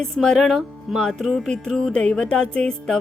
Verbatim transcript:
स्मरण, मातृ पितृ दैवताचे स्तव